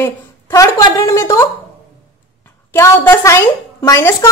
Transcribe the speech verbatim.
third quadrant में तो क्या होता है, साइन माइनस का